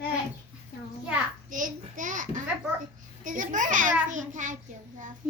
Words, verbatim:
Yeah. Did the, um, did, did the bird actually attack Joseph?